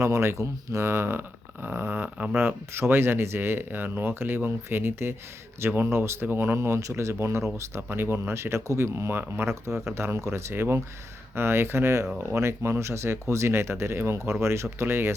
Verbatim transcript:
আসসালামু আলাইকুম। আমরা সবাই জানি যে নোয়াখালী এবং ফেনীতে যে বন্যা অবস্থা এবং অন্যান্য অঞ্চলে যে বন্যার অবস্থা, পানি বন্যা, সেটা খুবই মারাত্মক আকার ধারণ করেছে এবং এখানে অনেক মানুষ আছে, খোঁজই নাই তাদের এবং ঘরবাড়ি সব তলিয়ে গেছে।